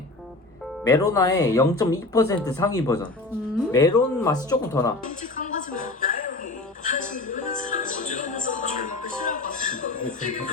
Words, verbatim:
메로나의 영 점 이 퍼센트 상위 버전. 음? 메론 맛이 조금 더 나. 끔찍한 거지 뭐. 나 여기 사실 모르는 사람이 주변에서 잘 먹기 싫어할 것 같아.